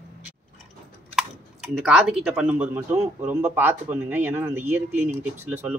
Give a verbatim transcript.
இந்த காது கிட்ட பண்ணும்போது மட்டும் ரொம்ப பார்த்து பண்ணுங்கள். ஏன்னா நான் அந்த இயர் கிளீனிங் டிப்ஸில் சொல்லும்